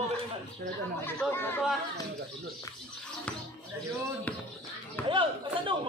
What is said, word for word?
Ayun, asa dong?